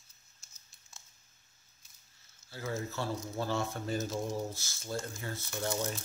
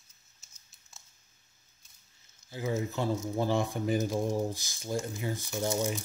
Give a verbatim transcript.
I already kind of went off and made it a little slit in here, so that way